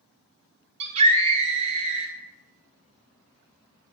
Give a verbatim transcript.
(no speech)